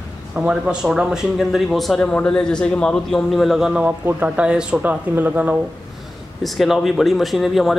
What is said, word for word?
हमारे पास soda machine के अंदर ही बहुत सारे मॉडल है, जैसे कि मारुति ओमनी में लगाना हो आपको, टाटा एस छोटा हाथी में लगाना हो। इसके अलावा भी बड़ी मशीनें भी हमारे